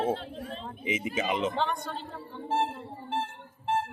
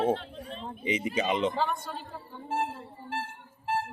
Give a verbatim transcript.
ও এইদিকে আলো।